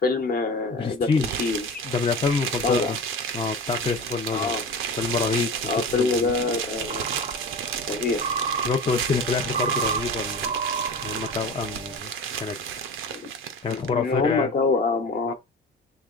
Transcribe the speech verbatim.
فيلم ذا برستيج. برستيج. ده من الافلام المفضله. طبعا. اه بتاع كريستوفر نولان. اه فيلم رهيب اه وقصته الفيلم ده آه، فظيع. نقطة تويست اللي في الاخر برضه رهيبه، ان هم توأم. كانت كانت ان خرافيه هما يعني. توأم اه